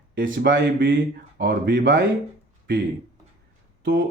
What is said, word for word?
H by B और B by P. तो